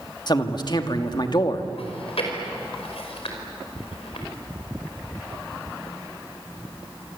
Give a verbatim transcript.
Someone was tampering with my door.